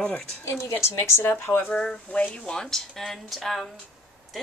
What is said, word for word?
product. And you get to mix it up however way you want, and um,